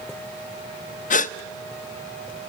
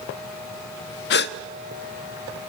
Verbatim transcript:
(no speech)